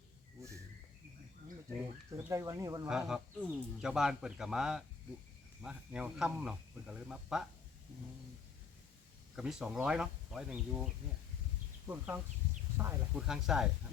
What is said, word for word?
นี่เป็นได้วันนี้วันมาครับเจ้าบ้านเปิดกับมามาแนวถ้ำเนาะเปิดกับเลยมาปะก็มีสองร้อยเนาะร้อยหนึ่งยูเนี่ยส่วนข้างซ้ายแหละส่วนข้างซ้าย